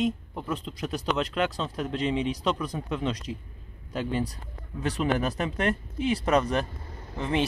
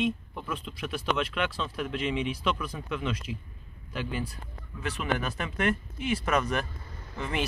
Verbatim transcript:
i po prostu przetestować klakson, wtedy będziemy mieli sto procent pewności. Tak więc wysunę następny i sprawdzę w miejscu.